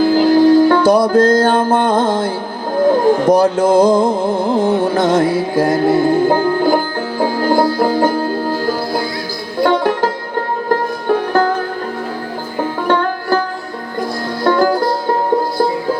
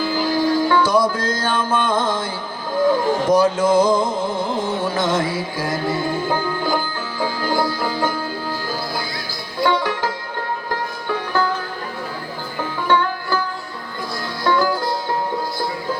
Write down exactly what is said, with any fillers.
তবে আমায় বলো নাই কেন